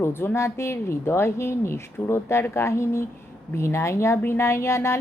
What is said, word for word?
ব্রজনাথের হৃদয়হীন নিষ্ঠুরতার কাহিনী বিনাইয়া বিনাইয়া নালে